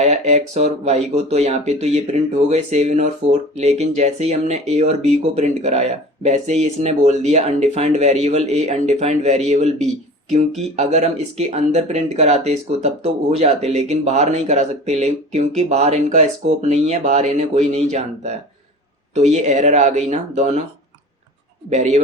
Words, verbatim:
आया एक्स और वाई को, तो यहाँ पे तो ये प्रिंट हो गए सेवन और फोर, लेकिन जैसे ही हमने ए और बी को प्रिंट कराया वैसे ही इसने बोल दिया अनडिफाइंड वेरिएबल ए अनडिफाइंड वेरिएबल बी, क्योंकि अगर हम इसके अंदर प्रिंट कराते इसको तब तो हो जाते, लेकिन बाहर नहीं करा सकते, लेकिन क्योंकि बाहर इनका स्कोप नहीं है, बाहर इन्हें कोई नहीं जानता है। तो ये एरर आ गई ना दोनों वेरिएबल